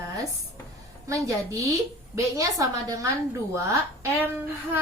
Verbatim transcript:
menjadi B-nya sama dengan dua N H